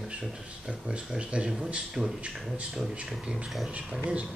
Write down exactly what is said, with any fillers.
Что-то такое скажешь, даже вот столечко, вот столечко, ты им скажешь, полезно.